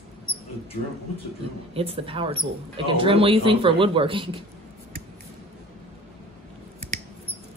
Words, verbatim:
A Dremel? What's a Dremel? It's the power tool. Like oh, a Dremel you think for woodworking.